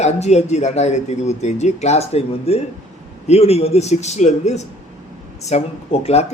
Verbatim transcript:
அஞ்சு அஞ்சு ரெண்டாயிரத்தி இருபத்தி அஞ்சு கிளாஸ் டைம் வந்து ஈவினிங் வந்து சிக்ஸ்லேருந்து செவன் ஓ கிளாக்